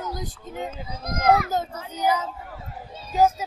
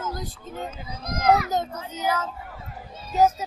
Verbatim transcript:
Kuruluş günü on dört Haziran Göztepe